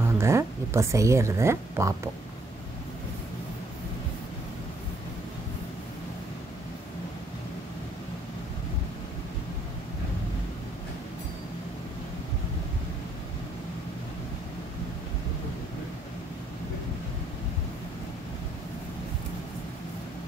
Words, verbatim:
வாங்க இப்போ செய்யறத பார்ப்போம்.